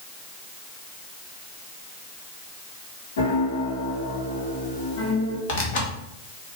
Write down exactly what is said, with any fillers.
(no speech)